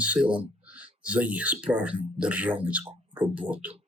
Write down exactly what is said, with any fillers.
силам за їх справжню державницьку роботу.